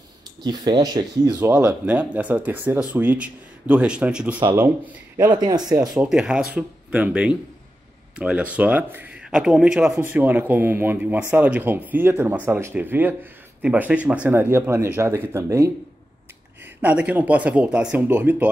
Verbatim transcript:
que fecha aqui, isola, né, essa terceira suíte do restante do salão. Ela tem acesso ao terraço também, olha só. Atualmente ela funciona como uma sala de home theater, uma sala de T V, tem bastante marcenaria planejada aqui também. Nada que não possa voltar a ser um dormitório.